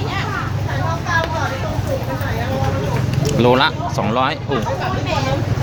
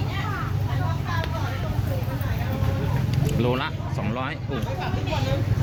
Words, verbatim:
โลละสองร้อยโอ้